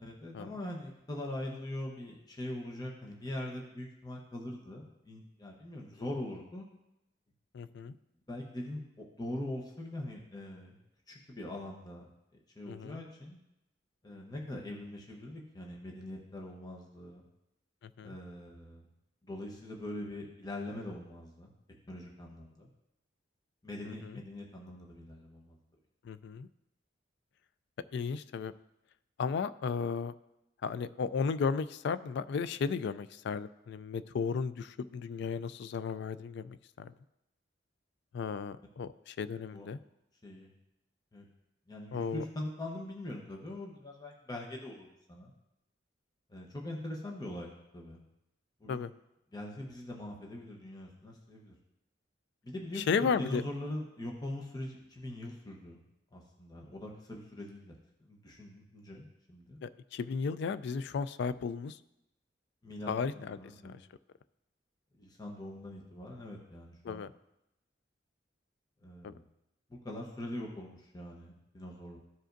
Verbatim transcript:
Evet, evet ama, hani, kıtalar ayrılıyor, bir şey olacak, hani, bir yerde büyük ihtimal kalırdı. İn ya, bilmiyorum zor olurdu. Hı hı. Belki dediğin o doğru olsa bile, hani, eee, küçük bir alanda, eee, şey Hı hı. olacağı için, eee, ne kadar evrimleşebilirdik ki? Hani, medeniyetler olmazdı. Hı hı. Eee, dolayısıyla böyle bir ilerleme de olmazdı teknolojik anlamda. Hı Medeni hı. medeniyet anlamında da bir ilerleme olmazdı tabii ki. Hı hı. Ya, ilginç tabii ama, ııı, hani, o onu görmek isterdim ben ve de şeyi de görmek isterdim, hani, meteorun düşüp dünyaya nasıl zarar verdiğini görmek isterdim. Aaa, Evet, o şey o döneminde. şeyi, evet. Yani yüzde yüz O kanıtlandı mı bilmiyorum tabii ama biraz belki belge de olurdu sana. Eee, çok enteresan bir olay tabii. O Tabii. gün gelse bizi de mahvedebilir, dünya üstünden silebilir. Bir de biliyorsun Şey tabii var bir de. dinozorların yok olma süreci iki bin yıl sürdü aslında. Hani, o da kısa bir süre değil aslında düşününce şimdi. Ya, iki bin yıl ya bizim şu an sahip olduğumuz tarih Milattan sonra neredeyse evet. aşağı yukarı. İsa'nın doğumundan itibaren evet, yani şu an, Tabii, eee, tabii. bu kadar sürede yok olmuş yani dinozorluk.